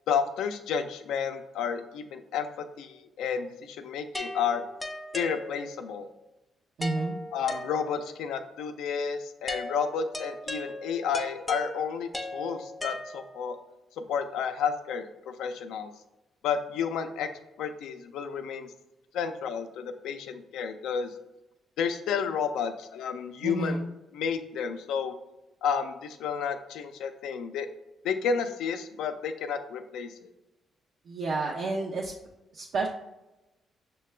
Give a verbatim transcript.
Doctors' judgment or even empathy and decision making are irreplaceable. Mm-hmm. Um, robots cannot do this, and robots and even A I are only tools that support, support our healthcare professionals. But human expertise will remain central to the patient care because they're still robots. Um, Mm-hmm. human made them, so um, this will not change a thing. They they can assist, but they cannot replace it. Yeah, and es- spe-